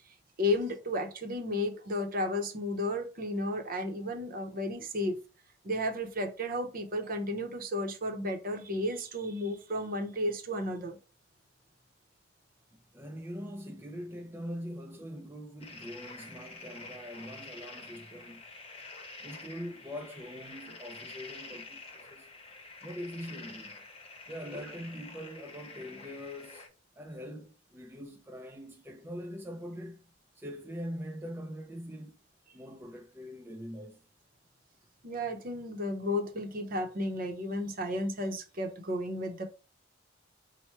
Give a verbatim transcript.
aimed to actually make the travel smoother, cleaner, and even uh, very safe. They have reflected how people continue to search for better ways to move from one place to another. And you know, security technology also improved with drones, smart camera, advanced alarm system, which could watch homes, offices, and public places more efficiently. They alerted people about dangers and helped reduce crimes. Technology supported safely and made the community feel more protected in daily life. Yeah, I think the growth will keep happening. Like even science has kept growing with the